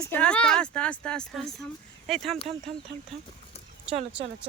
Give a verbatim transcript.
আস্তে আস্তে আস্তে আস্তে আস্তে এই থাম থাম থাম থাম থাম চলো চলো চলো